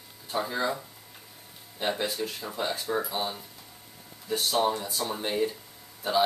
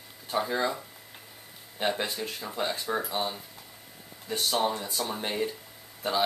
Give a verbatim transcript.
Guitar Hero. Yeah, basically just gonna play expert on this song that someone made that I